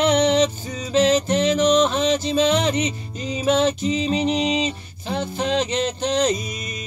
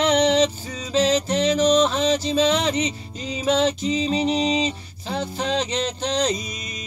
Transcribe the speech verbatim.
すべての始まり、今君に捧げたい。